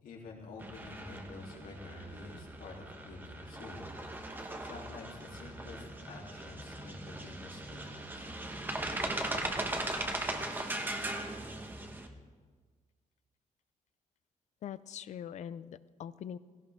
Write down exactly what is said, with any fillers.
Even opening windows regularly is part of being considered. Sometimes the simplest actions need the biggest. That's true. And opening